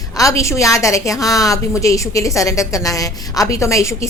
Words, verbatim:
अब ईशु याद आ रहा है कि हाँ अभी मुझे ईशु के लिए सरेंडर करना है, अभी तो मैं ईशु की